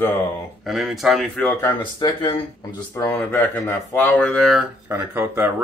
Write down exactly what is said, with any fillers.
So, and anytime you feel it kind of sticking, I'm just throwing it back in that flour there, kind of coat that